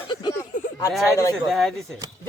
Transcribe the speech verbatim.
আচ্ছা দেখা দিছে